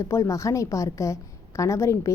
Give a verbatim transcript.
அதுபோல் மகனை பார்க்க கணவரின்